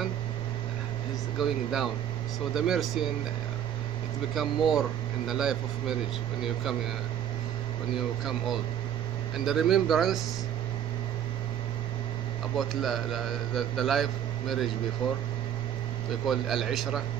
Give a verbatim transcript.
is going down. So the mercy and it become more in the life of marriage when you come uh, when you come old, and the remembrance about la, la, the, the life marriage before we call al-ishra.